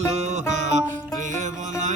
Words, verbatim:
লোহা